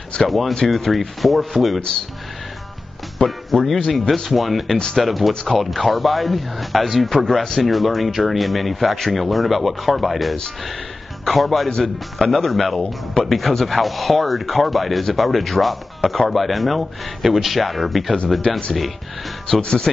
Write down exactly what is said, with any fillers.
It's got one, two, three, four flutes. But we're using this one instead of what's called carbide. As you progress in your learning journey in manufacturing, you'll learn about what carbide is. Carbide is a, another metal, but because of how hard carbide is, if I were to drop a carbide end mill, it would shatter because of the density. So it's the same